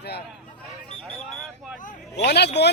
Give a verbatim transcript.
bonus bonus